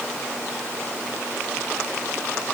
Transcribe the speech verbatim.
(no speech)